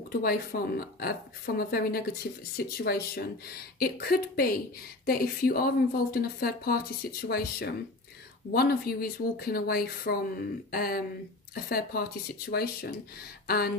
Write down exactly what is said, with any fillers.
walked away from a, from a very negative situation. It could be that if you are involved in a third party situation, one of you is walking away from um, a third party situation, and